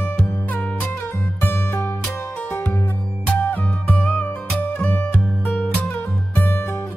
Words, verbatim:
(no speech)